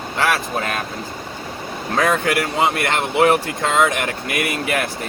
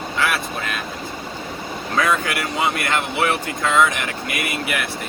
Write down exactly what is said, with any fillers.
That's what happened. America didn't want me to have a loyalty card at a Canadian gas station.